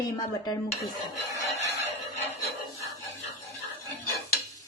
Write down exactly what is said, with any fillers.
એમાં બટર મૂકીશું.